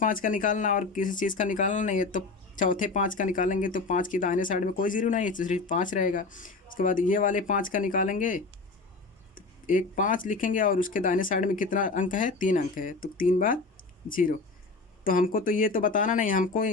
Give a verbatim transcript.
पाँच का निकालना और किसी चीज़ का निकालना नहीं है, तो चौथे पाँच का निकालेंगे तो पाँच की दाहिने साइड में कोई जीरो नहीं है, तो सिर्फ पाँच रहेगा। उसके बाद ये वाले पाँच का निकालेंगे, तो एक पाँच लिखेंगे और उसके दाहिने साइड में कितना अंक है, तीन अंक है, तो तीन बार जीरो। तो हमको तो ये तो बताना नहीं, हमको